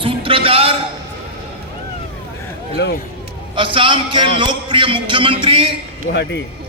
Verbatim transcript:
सूत्रधार हेलो असम के लोकप्रिय मुख्यमंत्री गुवाहाटी